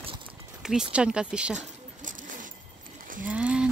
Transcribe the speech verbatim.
Christian kasi siya. Yan.